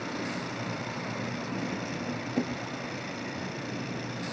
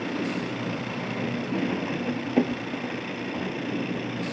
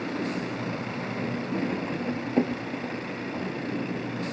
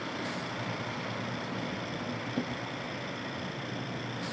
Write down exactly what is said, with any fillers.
(no speech)